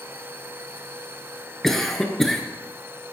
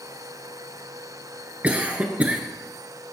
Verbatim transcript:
(no speech)